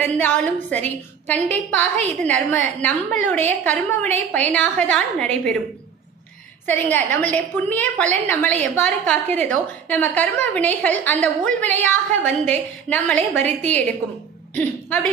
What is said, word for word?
பிறந்தாலும் சரி, கண்டிப்பாக இது நர்ம நம்மளுடைய கர்மவினை பயனாக தான் நடைபெறும். சரிங்க, நம்மளுடைய புண்ணிய பலன் நம்மளை எவ்வாறு காக்கிறதோ நம்ம கர்ம வினைகள் அந்த ஊழ்வினையாக வந்து நம்மளை வருத்தி எடுக்கும். அப்படி